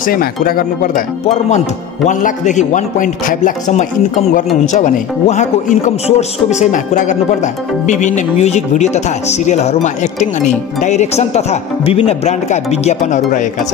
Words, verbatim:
विषयमा कुरा गर्नुपर्दा पर मन्थ एक लाख देखि एक दशमलव पाँच लाख सम्म इन्कम गर्नुहुन्छ भने उहाँको इन्कम सोर्सको विषयमा कुरा गर्नुपर्दा विभिन्न म्युजिक भिडियो तथा सिरियलहरूमा एक्टिङ अनि डाइरेक्सन तथा विभिन्न ब्रान्डका विज्ञापनहरू रहेका छन्।